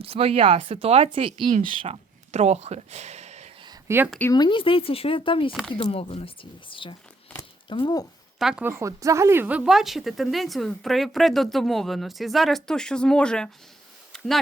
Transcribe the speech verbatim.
своя ситуація інша трохи. Як, і мені здається, що там є які домовленості є ще. Тому так виходить. Взагалі, ви бачите тенденцію при домовленості. Зараз то, що зможе